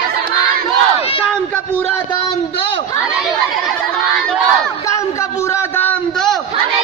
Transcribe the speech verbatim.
काम का पूरा दाम दो, काम का पूरा दाम दो।